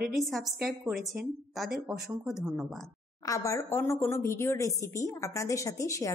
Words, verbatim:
Already subscribe করেছেন তাদের অসংখ্য ধন্যবাদ। আবার অন্য কোনো ভিডিওর রেসিপি আপনাদের সাথে শেয়ার